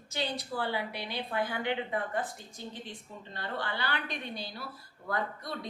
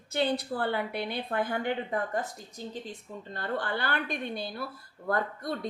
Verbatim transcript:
చేయించుకోవాలంటేనే five hundred దాకా స్టిచ్చింగ్కి తీసుకుంటున్నారు. అలాంటిది నేను వర్క్